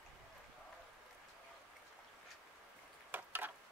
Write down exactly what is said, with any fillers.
(no speech)